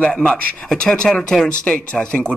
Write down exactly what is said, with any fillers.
that much. A totalitarian state, I think, would